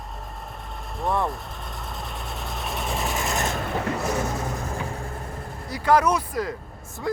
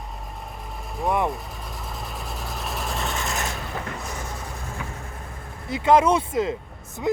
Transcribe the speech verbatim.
Wow! Ikarusy!